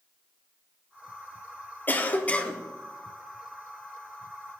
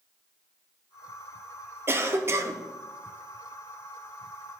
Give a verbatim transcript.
(no speech)